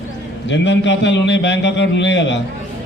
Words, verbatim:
జన్ధన్ ఖాతాలు ఉన్నాయి, బ్యాంక్ అకౌంట్లు ఉన్నాయి కదా,